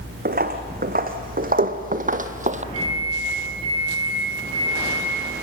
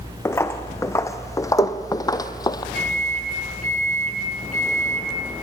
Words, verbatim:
(no speech)